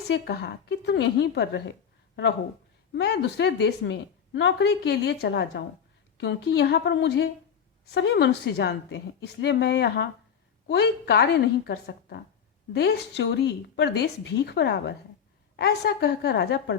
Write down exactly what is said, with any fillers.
से कहा कि तुम यहीं पर रहे रहो, मैं दूसरे देश में नौकरी के लिए चला जाऊं, क्योंकि यहाँ पर मुझे सभी मनुष्य जानते हैं, इसलिए मैं यहाँ कोई कार्य नहीं कर सकता। देश चोरी परदेश भीख बराबर है। ऐसा कहकर राजा